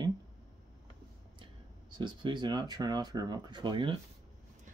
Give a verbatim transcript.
It says, please do not turn off your remote control unit.